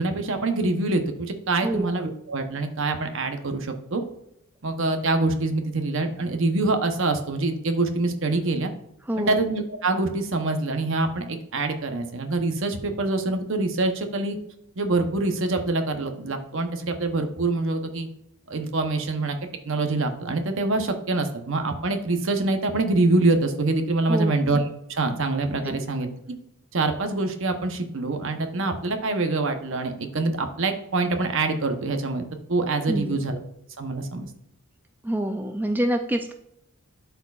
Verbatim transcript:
करण्यापेक्षा आपण एक रिव्ह्यू लिहितो, म्हणजे काय तुम्हाला वाटलं आणि काय आपण ॲड करू शकतो. मग अ, त्या गोष्टीच मी तिथे लिहिल्या आणि रिव्ह्यू हा असा असतो, म्हणजे इतक्या गोष्टी मी स्टडी केल्या, पण हो. त्याच्यात मला ह्या गोष्टी समजल्या आणि ह्या आपण एक ॲड करायचं आहे. कारण का रिसर्च पेपर जो असतो ना, तो रिसर्चकली म्हणजे भरपूर रिसर्च आपल्याला करायला लागतो आणि त्यासाठी आपल्याला भरपूर म्हणू शकतो, की इन्फॉर्मेशन म्हणा किंवा टेक्नॉलॉजी लागतात आणि ते तेव्हा शक्य नसतात. मग आपण एक रिसर्च नाही तर आपण एक रिव्ह्यू लिहत असतो. हे देखील मला माझ्या हो. मेंटॉरनी छान चांगल्या प्रकारे सांगितलं, की चार पाच गोष्टी आपण शिकलो आणि त्यातनं आपल्याला काय वेगळं वाटलं आणि एकंदरीत आपला एक पॉइंट आपण ॲड करतो ह्याच्यामध्ये, तर तो ॲज अ हं. रिव्ह्यू झाला, असं मला समजतं. हो, हो. म्हणजे नक्कीच